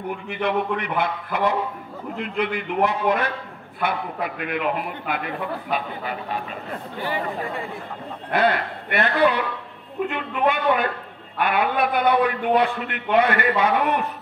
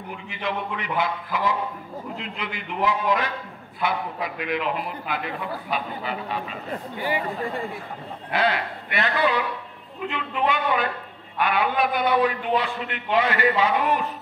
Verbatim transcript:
মুরগি জব করি ভাত খাওয়াও, হুজুর যদি দোয়া করে সাত প্রকারের রহমত নাজেল হবে, সাত প্রকার। হ্যাঁ, এখন হুজুর দোয়া করে আর আল্লাহ তাআলা ওই দোয়া শুনি কয়, হে মানুষ